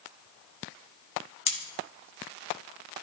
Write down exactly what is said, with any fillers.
(no speech)